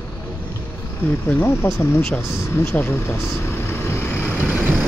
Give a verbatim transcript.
Y pues no, pasan muchas, muchas rutas.